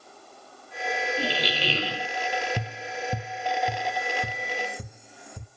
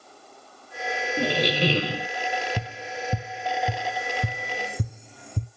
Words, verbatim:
(no speech)